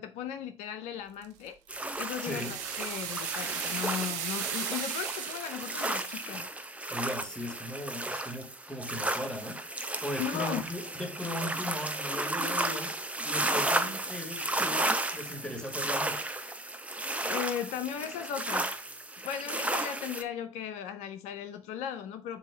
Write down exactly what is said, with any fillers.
te ponen literal del amante. Eso sí, sí. No, no, no. Y lo peor es que pongan a la foto de la chica. Ella sí, es como, es como, como que mejora, ¿no? O de pronto, de pronto, no, no, no, no, y después mujeres que les interesa hacer la foto. Eh, también esa es otra. Bueno, ya tendría yo que analizar el otro lado, ¿no? Pero